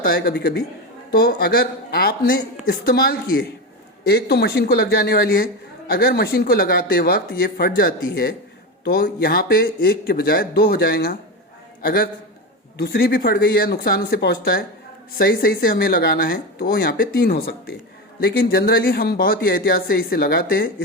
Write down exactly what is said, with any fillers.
है कभी कभी। तो अगर आपने इस्तेमाल किए, एक तो मशीन को लग जाने वाली है, अगर मशीन को लगाते वक्त ये फट जाती है तो यहाँ पे एक के बजाय दो हो जाएगा। अगर दूसरी भी फट गई है, नुकसान उसे पहुँचता है, सही सही से हमें लगाना है तो वो यहाँ पे तीन हो सकते हैं। लेकिन जनरली हम बहुत ही एहतियात से इसे लगाते हैं।